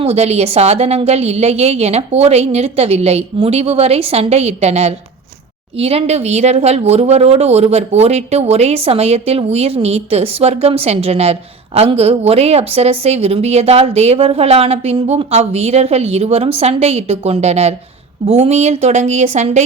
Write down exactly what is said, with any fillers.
முதலிய சாதனங்கள் இல்லையே என போரை நிறுத்தவில்லை. முடிவு வரை சண்டையிட்டனர். இரண்டு வீரர்கள் ஒருவரோடு ஒருவர் போரிட்டு ஒரே சமயத்தில் உயிர் நீத்து ஸ்வர்க்கம் சென்றனர். அங்கு ஒரே அப்சரஸை விரும்பியதால் தேவர்களான பின்பும் அவ்வீரர்கள் இருவரும் சண்டையிட்டு கொண்டனர். பூமியில் தொடங்கிய சண்டை